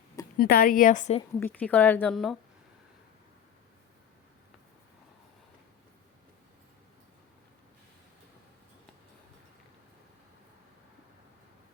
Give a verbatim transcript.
দাঁড়িয়ে আছে বিক্রি করার জন্য।